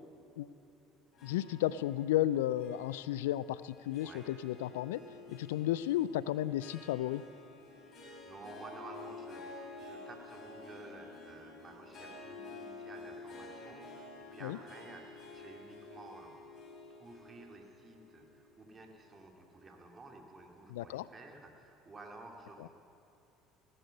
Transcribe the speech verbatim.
juste tu tapes sur Google euh, un sujet en particulier sur lequel tu veux t'informer et tu tombes dessus ou tu as quand même des sites favoris? Non, moi normalement je, je tape sur Google euh, ma recherche initiale d'information et puis oui. après je vais uniquement ouvrir les sites ou bien qui sont du gouvernement, les points gouv point f r ou alors je